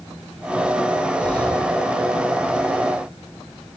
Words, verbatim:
(no speech)